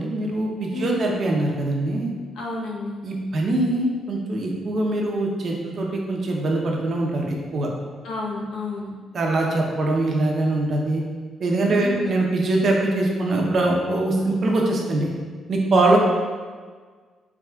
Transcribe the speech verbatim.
మీరు ఫిజియోథెరపీ అన్నారు కదండీ! అవునండి. ఈ పని కొంచెం ఎక్కువగా మీరు చేతులతోటి కొంచెం ఇబ్బంది పడుతూనే ఉంటారు ఎక్కువగా. అవును. అవును. అలా చెప్పడం ఇలాగని ఉంటది. ఎందుకంటే నేను ఫిజియోథెరపీ చేసుకున్న ఇప్పుడు ఓ సింపుల్‌గా వచ్చేస్తదండి. నీకు కాళ్ళు